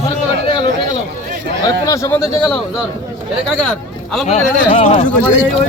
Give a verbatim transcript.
সম্বন্ধে গেল কাকার আলম